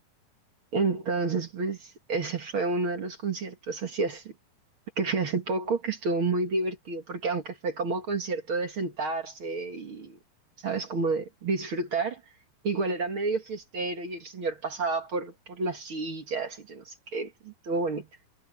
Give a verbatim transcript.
Entonces, pues ese fue uno de los conciertos así, así que fui hace poco, que estuvo muy divertido, porque aunque fue como concierto de sentarse y, sabes, como de disfrutar, igual era medio fiestero y el señor pasaba por, por las sillas y yo no sé qué, entonces estuvo bonito.